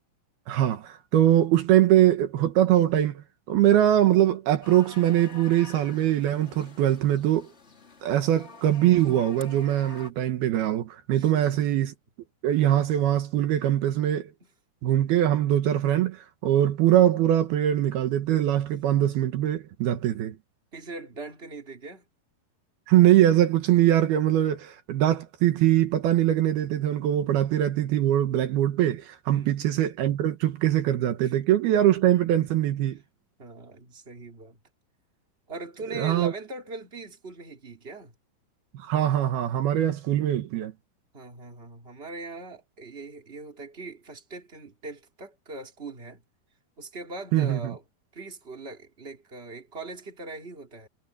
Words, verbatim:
हाँ, तो उस टाइम पे होता था वो टाइम। तो मेरा मतलब अप्रोक्स मैंने पूरे साल में इलेवेंथ और ट्वेल्थ में तो ऐसा कभी हुआ होगा जो मैं मतलब टाइम पे गया हो। नहीं तो मैं ऐसे ही इस- यहाँ से वहाँ स्कूल के कैंपस में घूम के हम दो चार फ्रेंड और पूरा पूरा पीरियड निकाल देते थे, लास्ट के पाँच दस मिनट में जाते थे। टीचर डांटते नहीं थे क्या? नहीं ऐसा कुछ नहीं यार, क्या मतलब डांटती थी, पता नहीं लगने देते थे उनको, वो पढ़ाती रहती थी वो ब्लैक बोर्ड पे। हम हम्म। पीछे से एंटर चुपके से कर जाते थे, क्योंकि यार उस टाइम पे टेंशन नहीं थी। हाँ, सही बात। और तूने हाँ इलेवेंथ और ट्वेल्थ भी स्कूल में ही की क्या? हाँ हाँ हाँ, हमारे यहाँ स्कूल में होती है। हाँ हाँ हाँ, हमारे यहाँ ये ये होता है कि फर्स्ट से टेंथ तक अ, स्कूल है। उसके बाद हम्म हम्म हम्म। प्री स्कूल, लाइक एक कॉलेज की तरह ही होता है।